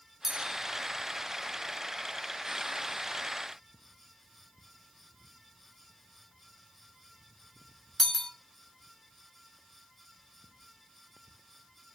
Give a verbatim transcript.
(no speech)